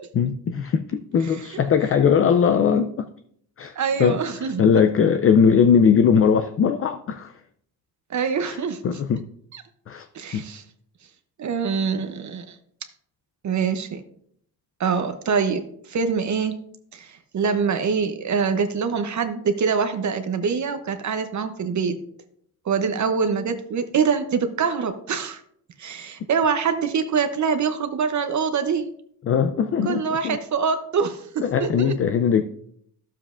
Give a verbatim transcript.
بالضبط، مش محتاجة حاجة يقول الله أكبر. أيوه. آه، قال لك ابني ابني بييجي له مروحة، مروحة. أيوه. إمم، ماشي. آه، طيب فيلم إيه، لمّا إيه، آآ جات لهم حد كده واحدة أجنبية وكانت قعدت معاهم في البيت، وبعدين أول ما جات في البيت إيه ده، دي بتكهرب. اوعى حد فيكم يا كلاب يخرج برّه الأوضة دي، آه. كل واحد في أوضته. أنيتا هنري.